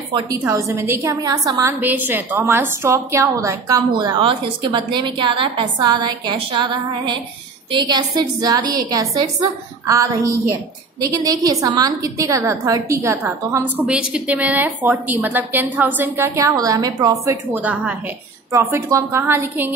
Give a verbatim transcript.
Forty thousand में। देखिए हम यहाँ सामान बेच रहे हैं तो हमारा स्टॉक क्या हो रहा है, कम हो रहा है, और उसके बदले में क्या आ रहा है, पैसा आ रहा है, कैश आ रहा है। तो एक एसेट्स जा रही है, एक एसेट्स आ रही है। लेकिन देखिए सामान कितने का था, थर्टी का था, तो हम उसको बेच कितने में रहे, फोर्टी, मतलब टेन थाउजेंड का क्या हो रहा है, हमें प्रॉफिट हो रहा है। प्रॉफिट को हम कहाँ लिखेंगे,